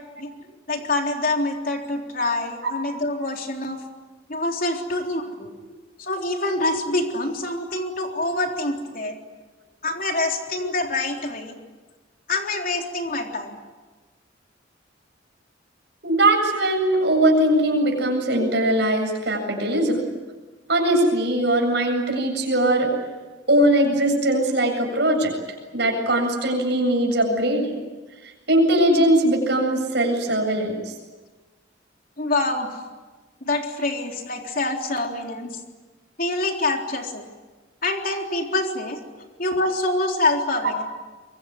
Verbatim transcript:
like another method to try, another version of yourself to improve. So even rest becomes something to overthink there. Am I resting the right way? Am I wasting my time? That's when overthinking becomes internalized capitalism. Honestly, your mind treats your own existence like a project that constantly needs upgrading. Intelligence becomes self surveillance. Wow, that phrase like self surveillance really captures it. And then people say, you are so self aware.